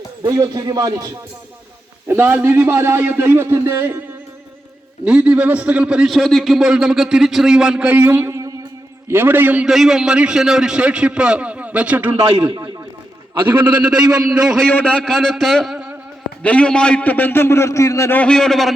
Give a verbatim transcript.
ദൈവം തീരുമാനിച്ചു. എന്നാൽ നീതിമാനായ ദൈവത്തിന്റെ നീതി വ്യവസ്ഥകൾ പരിശോധിക്കുമ്പോൾ നമുക്ക് തിരിച്ചറിയുവാൻ കഴിയും, എവിടെയും ദൈവം മനുഷ്യന് ഒരു ശേഷിപ്പ് വെച്ചിട്ടുണ്ടായിരുന്നു. അതുകൊണ്ട് തന്നെ ദൈവം നോഹയോട് ആ കാലത്ത് ദൈവമായിട്ട് ബന്ധം പുലർത്തിയിരുന്ന നോഹയോട് പറഞ്ഞു,